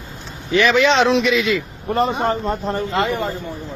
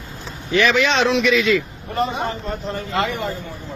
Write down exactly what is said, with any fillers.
ये भैया अरुण गिरी जी।